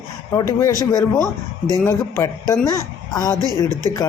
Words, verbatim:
notification വരുമ്പോൾ നിങ്ങൾക്ക് പെട്ടെന്ന് അത് എടുത്ത്